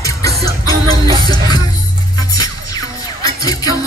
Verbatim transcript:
So I'm a